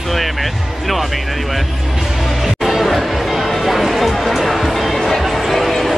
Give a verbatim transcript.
So yeah, mate. You know what I mean, anyway.